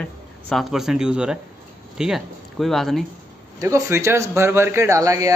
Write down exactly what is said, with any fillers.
सात percent use हो रहा है, ठीक है कोई बात नहीं। देखो फीचर्स भर भर के डाला गया